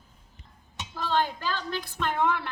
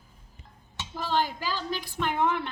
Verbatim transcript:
Well, I about mixed my arm